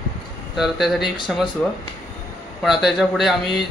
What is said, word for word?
तर त्यासाठी एक क्षमस्व. पण आता याच्या पुढे आम्ही